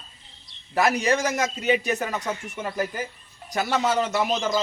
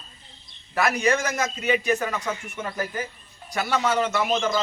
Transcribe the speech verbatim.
దాన్ని ఏ విధంగా క్రియేట్ చేశారని ఒకసారి చూసుకున్నట్లయితే చెన్నమాధవ దామోదర్